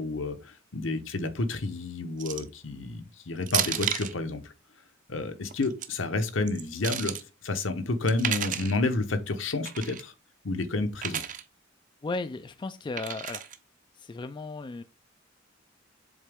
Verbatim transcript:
ou heu, des qui fait de la poterie ou heu, qui qui répare des voitures, par exemple. Heu, est-ce que ça reste quand même viable face à on peut quand même on on enlève le facteur chance peut-être? Ou il est quand même présent? Ouais, il y a je pense qu'il y a alors, c'est vraiment, heu